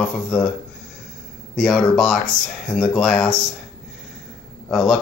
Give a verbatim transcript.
off of the the outer box and the glass. Uh,